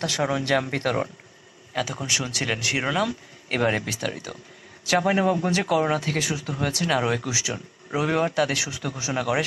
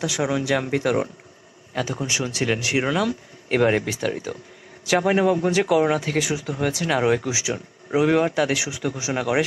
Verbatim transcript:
সরঞ্জাম বিতরণ। এতক্ষণ শুনছিলেন শিরোনাম, এবারে বিস্তারিত। চাঁপাইনবাবগঞ্জে করোনা থেকে সুস্থ হয়েছেন আরও একুশ জন। রবিবার তাদের সুস্থ ঘোষণা করে